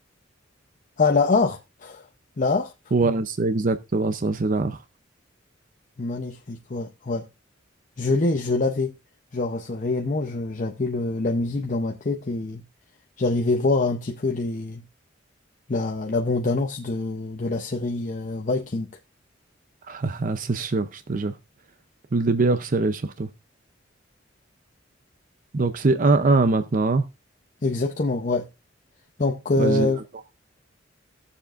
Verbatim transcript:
Ah, la harpe. La harpe? Ouais, c'est exactement ça, c'est l'art. Magnifique, ouais, ouais. Je l'ai, je l'avais. Genre, ça, réellement, je- j'avais le- la musique dans ma tête et j'arrivais voir un petit peu les, la, la bande-annonce de, de la série euh, Viking. C'est sûr, je te jure. L'une des meilleures séries surtout. Donc c'est un un maintenant, hein. Exactement, ouais. Donc, Vas-y. euh,